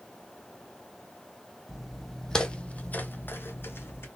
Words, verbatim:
(no speech)